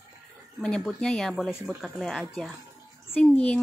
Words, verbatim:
menyebutnya ya boleh sebut Cattleya aja. Xingying.